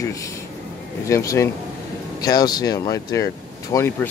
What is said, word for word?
juice. You see what I'm saying? Calcium right there, twenty percent.